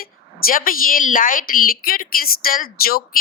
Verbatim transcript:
जब ये light liquid crystal जो कि